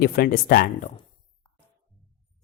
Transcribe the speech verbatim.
different stand.